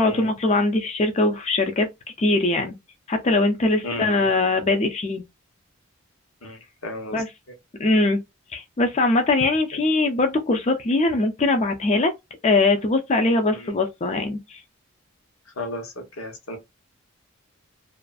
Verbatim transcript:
على طول مطلوب عندي في الشركة وفي شركات كتير يعني، حتى لو انت لسه مم. بادئ فيه. مم. فاهم بس قصدك. امم بس عامة يعني في برضو كورسات ليها انا ممكن ابعتها لك، أه تبص عليها بس مم. بصة يعني. خلاص اوكي، استنى.